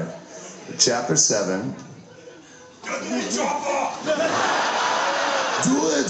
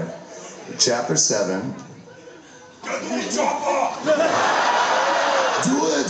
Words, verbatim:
chapter seven. Do it!